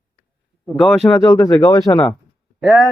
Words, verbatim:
গবেষণা চলতেছে, গবেষণা।